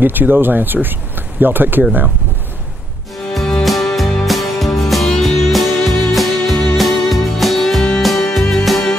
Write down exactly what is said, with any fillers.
get you those answers. Y'all take care now.